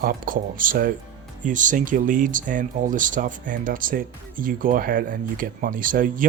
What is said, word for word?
up call. So you sync your leads and all this stuff, and that's it. You go ahead and you get money. So you